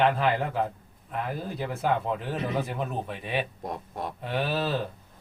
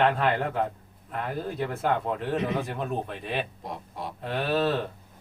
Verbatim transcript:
การให้แล้วก็อ่าเออจะไปซ่าพอเด้อเราเราสิมาลูบไปเด้ปอบปอบเออ